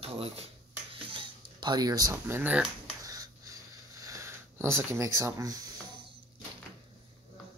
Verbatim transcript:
put like putty or something in there. Unless I can make something.